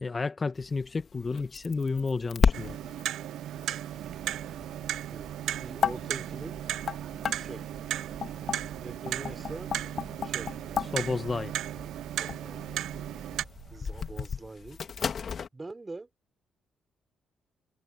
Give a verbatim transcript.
E, ayak kalitesini yüksek buluyorum. İkisinin de uyumlu olacağını düşünüyorum. Sobozlay. Zabozlay. Ben de